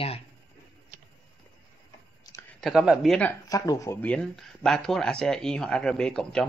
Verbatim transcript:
Theo các bạn biết, phác đồ phổ biến ba thuốc là a xê i hoặc a rờ bê cộng cho